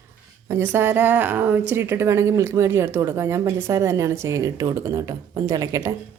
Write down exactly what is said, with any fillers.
പഞ്ചസാര ഇച്ചിരി ഇട്ടിട്ട് വേണമെങ്കിൽ മിൽക്ക് മെയ്ഡ് ചേർത്ത് കൊടുക്കാം. ഞാൻ പഞ്ചസാര തന്നെയാണ് ചെയ്ത് ഇട്ട് കൊടുക്കുന്നത് കേട്ടോ. ഒന്ന് തിളയ്ക്കട്ടെ.